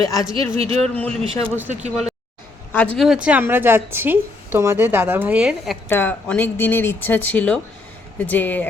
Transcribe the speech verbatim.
আজকের ভিডিওর মূল বিষয়বস্তু কি বলো, আজকে হচ্ছে আমরা যাচ্ছি তোমাদের দাদা ভাইয়ের একটা অনেক দিনের ইচ্ছা ছিল যে